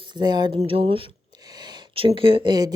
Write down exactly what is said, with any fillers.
size yardımcı olur. Çünkü e,